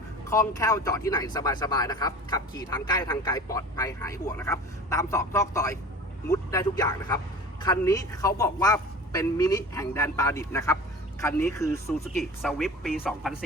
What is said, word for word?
คล่องแคล่วจอดที่ไหนสบายๆนะครับขับขี่ทางใกล้ทางไกลปลอดภัยหายห่วงนะครับตามซอกซอกซอยมุดได้ทุกอย่างนะครับคันนี้เขาบอกว่าเป็นมินิแห่งแดนปลาดิบนะครับคันนี้คือ Suzuki Swift ปี สองพันสี่